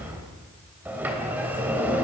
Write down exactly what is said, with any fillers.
(no speech)